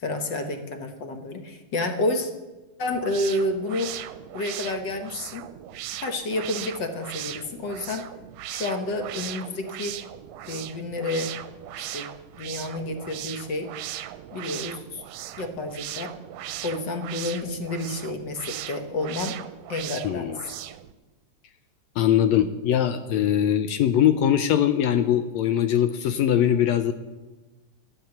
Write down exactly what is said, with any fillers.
Diferansiyel denklemler falan böyle. Yani o yüzden e, bunu buraya kadar gelmişsin. Her şeyi yapabilecek zaten sevgilisin. O yüzden şu anda önümüzdeki e, günlere işte, dünyanın getirdiği şey biliyoruz. Yapay zeka. O yüzden bunların içinde bir şey meslekte olman en önemlisi. Anladım. Ya e, şimdi bunu konuşalım. Yani bu oymacılık hususunda beni biraz